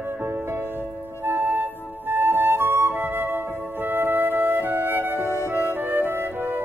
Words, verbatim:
(no speech)